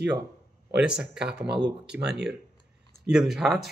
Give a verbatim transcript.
Aqui, ó. Olha essa capa, maluco. Que maneiro. Ilha dos Ratos.